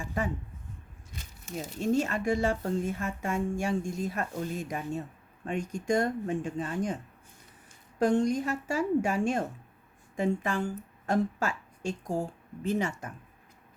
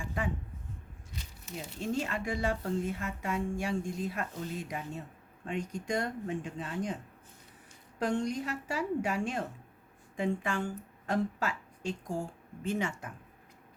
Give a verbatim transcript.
Ya, ini adalah penglihatan yang dilihat oleh Daniel. Mari kita mendengarnya. Penglihatan Daniel tentang empat ekor binatang.